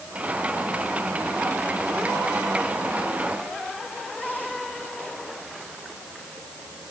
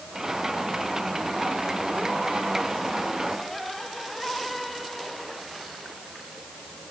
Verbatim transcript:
(no speech)